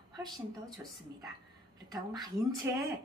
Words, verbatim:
훨씬 더 좋습니다. 그렇다고 막 인체